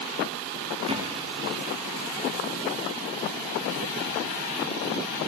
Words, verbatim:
(no speech)